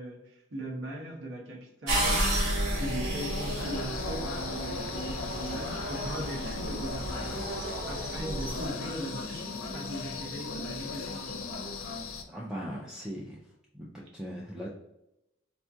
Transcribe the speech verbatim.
Heu, le maire de la capitale des réconciliations internationales aura des lettres ouvertes afin de s'opposer à des intérêts humanitaires. Ah bah, c'est peut-être la